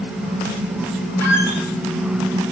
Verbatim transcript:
(no speech)